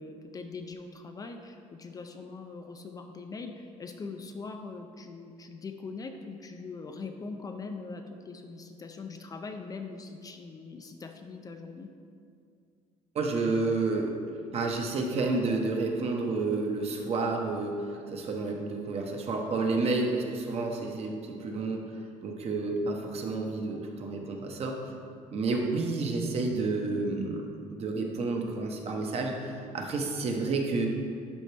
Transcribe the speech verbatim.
peut-être dédié au travail, où tu dois sûrement euh, recevoir des mails. Est-ce que le soir, euh, tu, tu déconnectes ou tu euh, réponds quand même euh, à toutes les sollicitations du travail, même si tu si as fini ta journée? Moi, je, bah, j'essaie quand même de, de répondre euh, le soir, euh, que ce soit dans les groupes de conversation. Alors, pas les mails, parce que souvent, c'est c'est- c'est plus long, donc euh, pas forcément envie de tout le temps répondre à ça. Mais oui, j'essaye de, de répondre quand c'est par message. Après, c'est vrai que